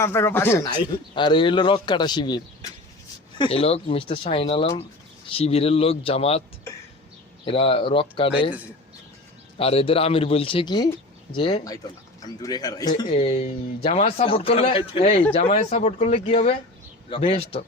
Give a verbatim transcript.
আর এই হলো রক কাটা শিবির, এই লোক মিস্টার শাহিন আলম শিবিরের লোক জামাত, এরা রক কাটে। আর এদের আমির বলছে কি যে এই জামাত সাপোর্ট করলে এই জামাত সাপোর্ট করলে কি হবে, বেহেশত।